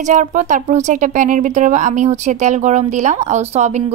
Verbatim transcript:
যাওয়ার পর তারপর হচ্ছে একটা প্যানের ভিতরে আমি হচ্ছে তেল গরম দিলাম আর সয়াবিন